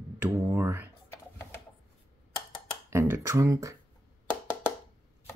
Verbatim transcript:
door and the trunk.